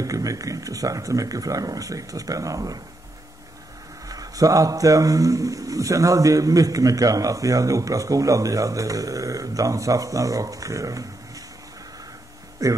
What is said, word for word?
mycket, mycket intressant och mycket framgångsrikt och spännande. Så att um, sen hade vi mycket, mycket annat. Vi hade operaskolan, vi hade dansaftnar och uh,